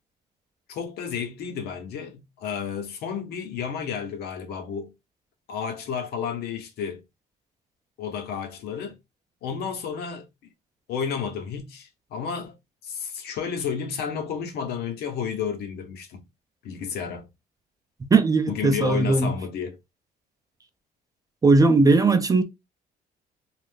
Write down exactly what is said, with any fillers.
Çok da zevkliydi bence. Ee, son bir yama geldi galiba bu. Ağaçlar falan değişti. Odak ağaçları. Ondan sonra oynamadım hiç. Ama şöyle söyleyeyim, seninle konuşmadan önce Hoi dördü indirmiştim bilgisayara. İyi bir Bugün bir tesadüf oynasam olmuş. mı diye. Hocam benim açım